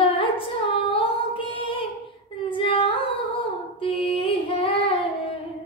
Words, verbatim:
बचाओगे जहाँ होती है